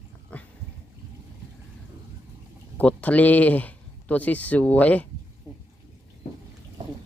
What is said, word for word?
กดทะเลตัวสวย